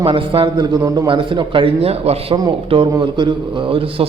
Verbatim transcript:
മനസ്ഥാനത്ത് നിൽക്കുന്നതുകൊണ്ട് മനസ്സിന് കഴിഞ്ഞ വർഷം ഒക്ടോബർ മുതൽക്കൊരു ഒരു